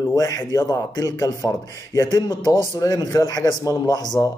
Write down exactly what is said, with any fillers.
الواحد يضع تلك الفرض. يتم التوصل إليه من خلال حاجة اسمها الملاحظة